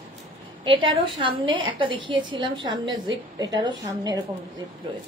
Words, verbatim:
এটারও সামনে একটা দেখিয়েছিলাম, সামনে জিপ, এটারও সামনে এরকম জিপ রয়েছে।